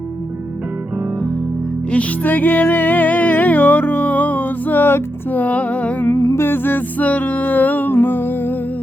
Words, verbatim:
İşte geliyor uzaktan bize sarılmış.